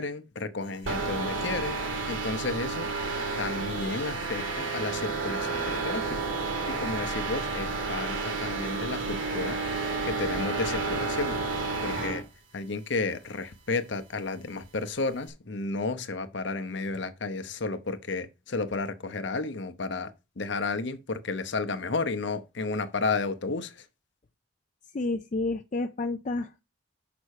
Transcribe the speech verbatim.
recogen gente donde quieren, entonces eso también afecta a la circulación del tráfico. Y como decís vos, es parte también de la cultura que tenemos de circulación, porque alguien que respeta a las demás personas no se va a parar en medio de la calle solo porque solo para recoger a alguien o para dejar a alguien porque le salga mejor y no en una parada de autobuses. Sí, sí, es que falta